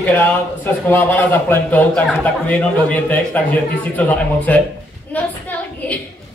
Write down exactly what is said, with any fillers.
Král se schovávala za plentou, takže takový jenom dovětek, takže ty si co za emoce? Nostalgie.